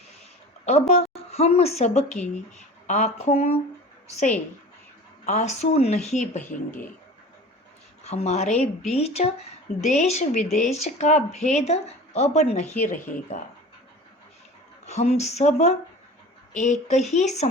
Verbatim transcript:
अब हम सबकी आँखों से आंसू नहीं बहेंगे। हमारे बीच देश विदेश का भेद अब नहीं रहेगा। हम सब एक ही